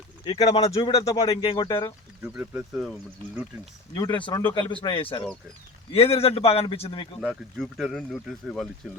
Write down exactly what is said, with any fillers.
ఇక్కడ మన జూపిటర్ తో పాటు ఇంకేం కొట్టారు? జూపిటర్ ప్లస్ న్యూట్రియన్స్ న్యూట్రియన్స్ రెండు కలిపి స్ప్రే చేశారు. ఓకే, ఏది రిజల్ట్ బాగా అనిపించింది మీకు? నాకు జూపిటర్ న్యూట్రియన్స్ వాళ్ళు ఇచ్చింది.